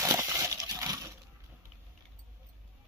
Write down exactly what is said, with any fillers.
(no speech)